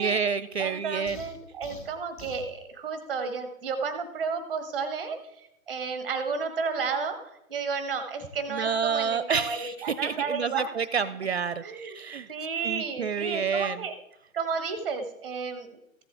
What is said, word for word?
Bien, qué bien. Entonces, es como que justo yo yo cuando pruebo pozole en algún otro lado, yo digo: "No, es que no es como el de No, mi abuelita, no sabe no se igual". puede cambiar. Sí, Sí, qué sí, es como bien. que, como dices, em